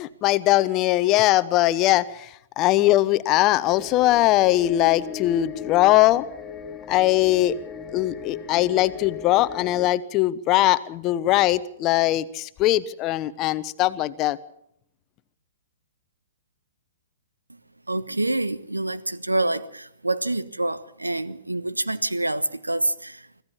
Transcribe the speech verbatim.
My dog neither. Yeah, but yeah, I alwa- ah, also I like to draw. I I like to draw and I like to ra- to write like scripts and and stuff like that. Okay, you like to draw. Like, what do you draw and in which materials? Because